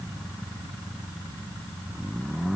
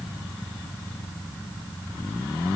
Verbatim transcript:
(no speech)